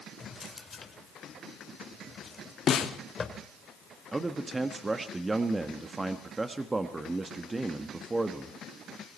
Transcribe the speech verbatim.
Out of the tents rushed the young men to find Professor Bumper and Mister Damon before them.